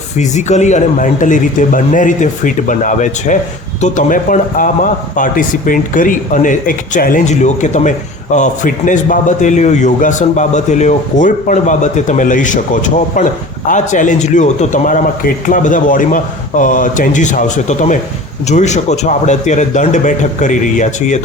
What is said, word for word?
Physically અને mentally રીતે બંને રીતે ફિટ બનાવે છે. તો તમે પણ આમાં પાર્ટિસિપેટ કરી અને એક ચેલેન્જ લો કે તમે ફિટનેસ બાબતે લ્યો, યોગાસન બાબતે લ્યો, કોઈ પણ બાબતે તમે લઈ શકો છો. પણ આ ચેલેન્જ લ્યો તો તમારામાં કેટલા બધા બોડીમાં ચેન્જીસ આવશે. તો તમે જોઈ શકો છો આપણે અત્યારે દંડ બેઠક કરી રહ્યા છીએ.